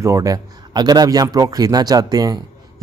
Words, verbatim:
Road है। अगर आप यहाँ प्लॉट ख़रीदना चाहते हैं